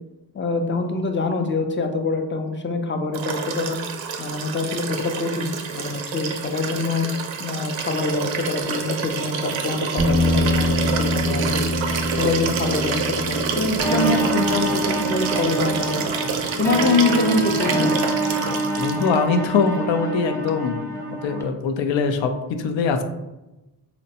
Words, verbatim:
আ তেমন তুমি তো জানো যে হচ্ছে এত বড় একটা অনুষ্ঠানের খাবারের দায়িত্বটা আ এটা আসলে কতটা কঠিন। কারণ হচ্ছে সবার জন্য আ খাবার ব্যবস্থা করা বন্ধু আমি তো মোটামুটি একদম বলতে বলতে গেলে সবকিছুতেই আছি।